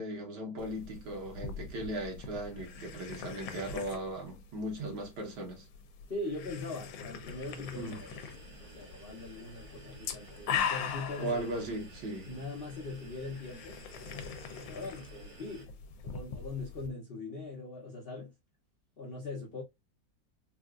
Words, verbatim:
digamos, a un político, gente que le ha hecho daño y que precisamente ha robado a muchas más personas. Sí, yo pensaba, primero que todo, robando algunas cosas y tal. O algo así, sí. Nada más se detuviera el tiempo. ¿O dónde esconden su dinero? O sea, ¿sabes? O no sé, supongo.